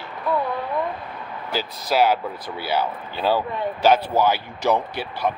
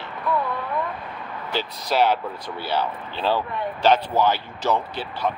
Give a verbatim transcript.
Aww. It's sad, but it's a reality, you know? Right. That's why you don't get puppies.